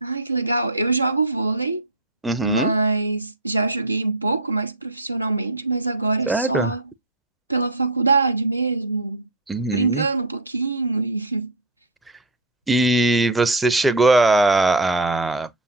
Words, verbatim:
Ai, que legal. Eu jogo vôlei, Uhum. mas já joguei um pouco mais profissionalmente, mas agora Sério? só pela faculdade mesmo, Uhum. brincando um pouquinho e E você chegou a, a